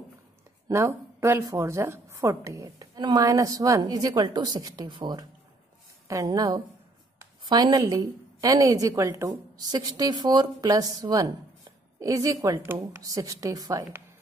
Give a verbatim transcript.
Now twelve fours are forty-eight. And minus one is equal to sixty-four. And now finally n is equal to sixty-four plus one is equal to sixty-five.